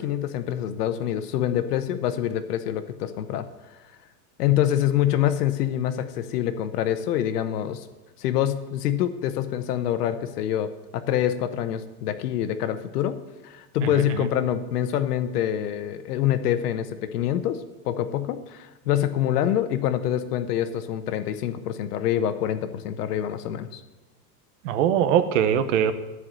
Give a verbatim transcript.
quinientas empresas de Estados Unidos suben de precio, va a subir de precio lo que tú has comprado. Entonces es mucho más sencillo y más accesible comprar eso y digamos, si vos, si tú te estás pensando ahorrar, qué sé yo, a tres, cuatro años de aquí de cara al futuro, tú puedes ir comprando mensualmente un E T F en ese pe quinientos, poco a poco, vas acumulando y cuando te des cuenta ya estás un treinta y cinco por ciento arriba, cuarenta por ciento arriba más o menos. Oh, ok, ok.